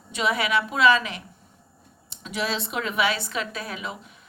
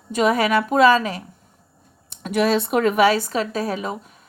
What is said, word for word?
जो है ना पुराने जो है उसको रिवाइज करते हैं लोग।